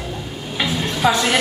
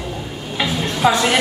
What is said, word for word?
Паша,